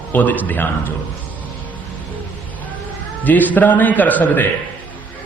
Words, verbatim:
ਉਹਦੇ 'ਚ ਧਿਆਨ ਜੋੜੋ। ਜੇ ਇਸ ਤਰ੍ਹਾਂ ਨਹੀਂ ਕਰ ਸਕਦੇ